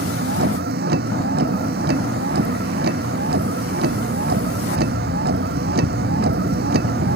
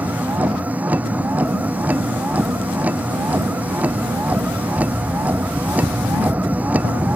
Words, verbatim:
(no speech)